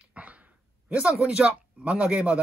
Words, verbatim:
皆さんこんにちは。漫画ゲーマー